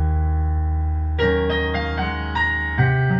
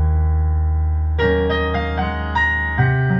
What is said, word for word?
(no speech)